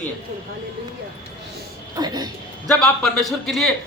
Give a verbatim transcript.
जब आप परमेश्वर के लिए